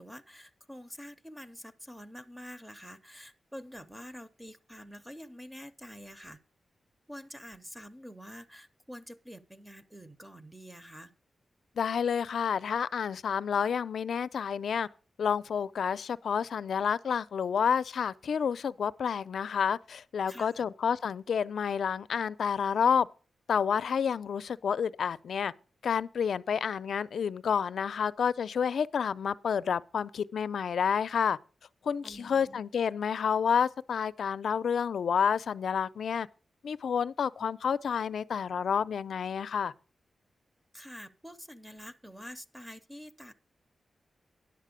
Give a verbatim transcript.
รือว่าโครงสร้างที่มันซับซ้อนมากๆล่ะคะจนแบบว่าเราตีความแล้วก็ยังไม่แน่ใจอะค่ะควรจะอ่านซ้ำหรือว่าควรจะเปลี่ยนเป็นงานอื่นก่อนดีอะคะได้เลยค่ะ ถ้าอ่านซ้ำแล้วยังไม่แน่ใจเนี่ยลองโฟกัสเฉพาะสัญลักษณ์หลักหรือว่าฉากที่รู้สึกว่าแปลกนะคะ แล้วก็จค่ะดข้อสังเกตใหม่หลังอ่านแต่ละรอบ แต่ว่าถ้ายังรู้สึกว่าอึดอัดเนี่ยการเปลี่ยนไปอ่านงานอื่นก่อนนะคะก็จะช่วยให้กลับมาเปิดรับความคิดใหม่ๆได้ค่ะ คุณอ๋เคยสังอ เกตไหมคะว่าสไตล์การเล่าเรื่องหรือว่าสัญลักษณ์เนี่ยมีผลต่อความเข้าใจในแต่ละรอบยังไงอะค่ะ ค่ะพวกสัญลักษณ์หรือว่าสไตล์ที่ต่าง